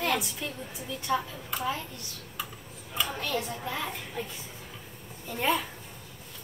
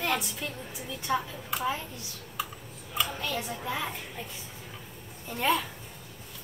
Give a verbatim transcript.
commands people to be talk quiet. He's commands like that. Like, and yeah.